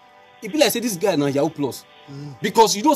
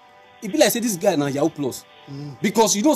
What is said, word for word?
It be like say this guy now Yahoo Plus. Mm. Because you know